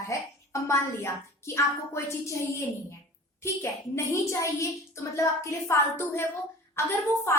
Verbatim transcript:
है। अब मान लिया कि आपको कोई चीज चाहिए नहीं है, ठीक है, नहीं चाहिए तो मतलब आपके लिए फालतू है वो। अगर वो